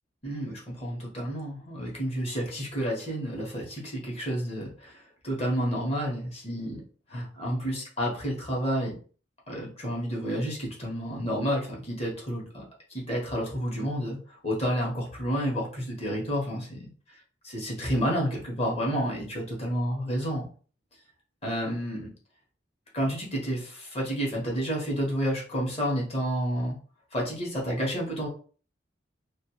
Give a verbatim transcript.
Mmh, bah, je comprends totalement. Avec une vie aussi active que la tienne, la fatigue, c'est quelque chose de totalement normal. Si, en plus, après le travail, heu, tu as envie de voyager, ce qui est totalement normal, enfin, quitte à être l à quitte à être à l'autre bout du monde, autant aller encore plus loin et voir plus de territoires. Enfin, c'est c'est c'est très malin quelque part, vraiment, et tu as totalement raison. Hem, quand tu dis que tu étais fatigué, enfin, tu as déjà fait d'autres voyages comme ça en étant fatigué? Ça t'a gâché un peu ton